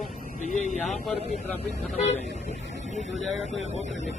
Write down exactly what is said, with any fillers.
तो ये यहाँ पर भी ट्रैफिक खत्म हो जाएगा, स्मूथ हो जाएगा, तो ये बहुत